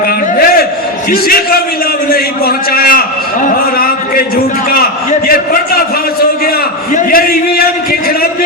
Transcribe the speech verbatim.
किसी को भी लाभ नहीं पहुंचाया और आपके झूठ का ये पर्दाफाश हो गया। ये ईवीएम की खिलाफ